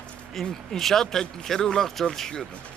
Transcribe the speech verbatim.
İn, inşaat teknikeri olarak çalışıyordum.